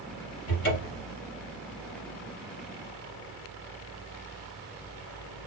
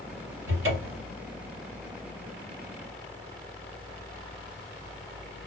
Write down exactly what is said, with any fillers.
(no speech)